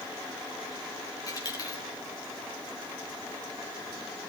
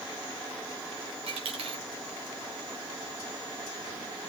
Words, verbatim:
(no speech)